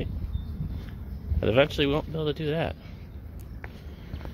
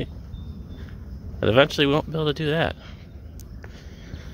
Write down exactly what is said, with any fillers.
But eventually we won't be able to do that.